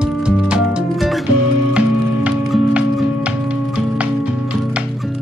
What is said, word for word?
(no speech)